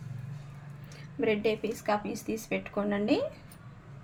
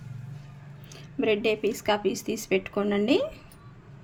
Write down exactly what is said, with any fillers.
Bread ఏ పీస్కి ఆ piece తీసి పెట్టుకోనండి.